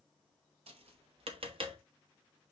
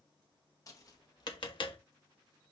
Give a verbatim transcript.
(no speech)